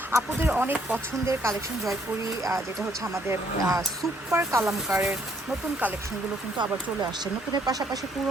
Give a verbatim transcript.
আপুদের অনেক পছন্দের কালেকশন জয়পুরি, যেটা হচ্ছে আমাদের সুপার কালামকারের নতুন কালেকশনগুলো কিন্তু আবার চলে আসছে। নতুনের পাশাপাশি পুরো